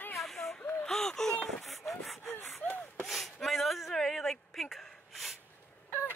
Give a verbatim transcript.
My nose is already like pink.